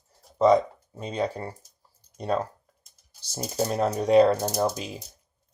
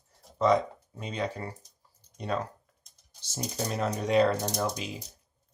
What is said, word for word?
but maybe I can, you know, sneak them in under there, and then they'll be